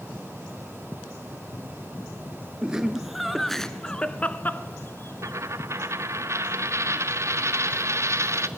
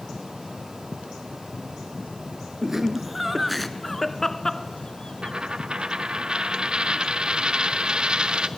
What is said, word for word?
(no speech)